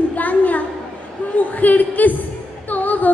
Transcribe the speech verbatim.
Engaña, mujer que es todo.